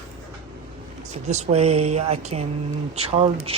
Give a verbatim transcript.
So this way I can charge